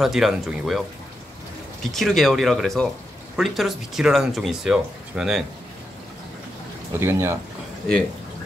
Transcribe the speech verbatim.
라디라는 종이고요. 비키르 계열이라 그래서 폴립테러스 비키르라는 종이 있어요. 보시면은 어디 갔냐? 예,